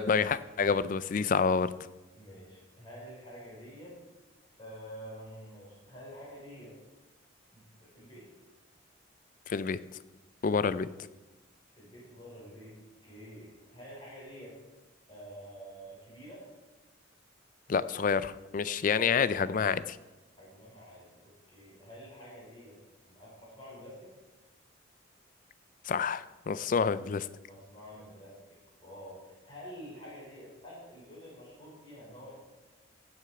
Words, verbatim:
دماغي حاجة برضه، بس دي صعبة برضه. ماشي، هل الحاجة ديت آم، ماشي، هل الحاجة ديت في البيت؟ في البيت وبره البيت. في البيت وبره البيت، اوكي. هل الحاجة ديت آه كبيرة؟ لا صغير، مش يعني عادي، حجمها عادي. حجمها عادي، اوكي. هل الحاجة ديت مصنوعة من البلاستيك؟ صح، نصها من البلاستيك. مصنوعة من البلاستيك، واو. هل الحاجة ديت، أنا اللون المشهور فيها إن هو